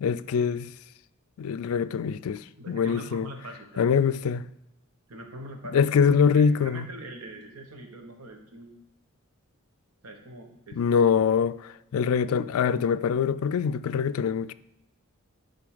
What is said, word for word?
Es que es, el reggaetón viejito es ¿De qué color pongo buenísimo. las pasos, A mí me gusta. ¿De una forma las Es pasos? que eso es lo rico. Realmente el, el de ese solito es más suave, es un- o sea, es como, es, No, el reggaetón. A ver, yo me paro duro porque siento que el reggaetón es mucho.